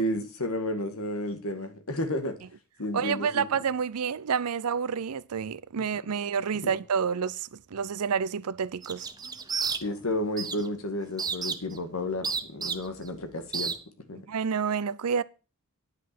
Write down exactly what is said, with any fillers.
suena bueno, suena el tema. Sí. Sí, Oye, entiendo, pues la sí. pasé muy bien, ya me desaburrí, estoy, me, me dio risa y todo, los, los escenarios hipotéticos. Sí, estuvo muy cool. Muchas gracias por el tiempo, Paula. Nos vemos en otra ocasión. Bueno, bueno, cuídate.